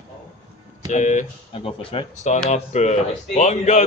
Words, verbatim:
I go first, right? Starting up, uh, one gun.